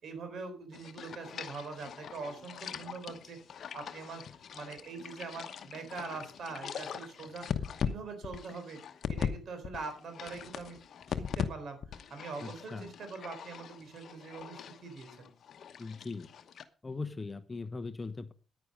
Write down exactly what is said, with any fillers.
এইভাবেও জিনিসগুলোকে আসলে ভাবা যায়। আপনাকে অসংখ্য ধন্যবাদ যে আপনি আমার মানে এই যে, যে আমার বেঁকা রাস্তা এটা আসলে সোজা কিভাবে চলতে হবে এটা কিন্তু আসলে আপনার দ্বারাই কিন্তু আমি শিখতে পারলাম। আমি অবশ্যই আচ্ছা। চেষ্টা করব আপনি আমাকে বিষয়গুলো যেভাবে শিখিয়ে দিয়েছেন। জি, অবশ্যই আপনি এভাবে চলতে পা